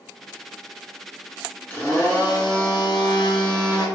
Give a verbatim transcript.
(no speech)